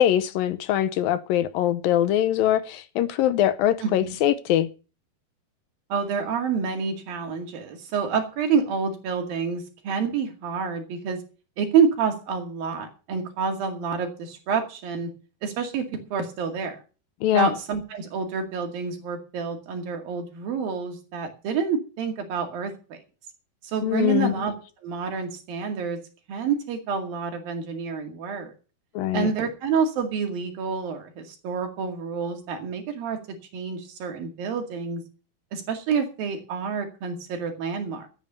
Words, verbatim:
space when trying to upgrade old buildings or improve their earthquake Mhm. safety? Oh, there are many challenges. So, upgrading old buildings can be hard because it can cost a lot and cause a lot of disruption, especially if people are still there. Now, Yeah. sometimes older buildings were built under old rules that didn't think about earthquakes. So, bringing them Mm, up to modern standards can take a lot of engineering work. And right. there can also be legal or historical rules that make it hard to change certain buildings, especially if they are considered landmarks.